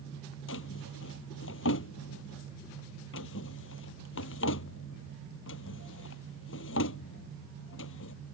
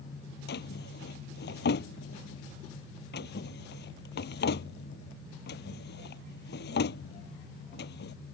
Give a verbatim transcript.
(no speech)